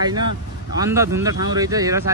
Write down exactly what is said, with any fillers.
होइन अन्धाधुन्दा ठाउँ रहेछ हेर।